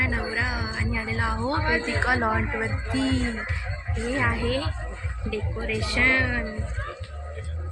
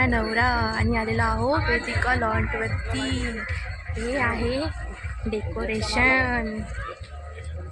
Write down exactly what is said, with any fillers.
नवरा आणि आलेला आहो वेदिका लॉन्टवरती. हे आहे डेकोरेशन.